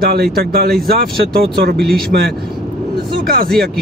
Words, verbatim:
dalej, i tak dalej. Zawsze to, co robiliśmy z okazji jakichś